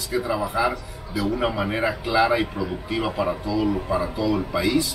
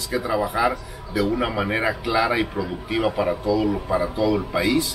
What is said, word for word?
que trabajar de una manera clara y productiva para todo, para todo el país.